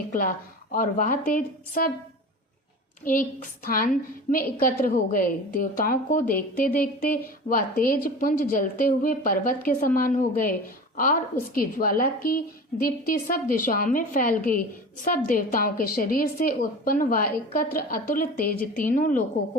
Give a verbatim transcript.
निकला और वह तेज सब एक स्थान में एकत्र हो गए। देवताओं को देखते देखते वह तेज पुंज जलते हुए पर्वत के समान हो गए और उसकी ज्वाला की दीप्ति सब दिशाओं में फैल गई। सब देवताओं के शरीर से उत्पन्न व एकत्र अतुल तेज तीनों लोकों को